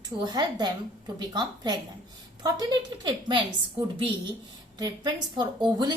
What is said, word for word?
to help them to become pregnant. Fertility treatments could be treatments for ovulation